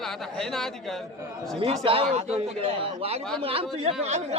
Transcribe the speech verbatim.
आता आहे ना अधिकार मी काय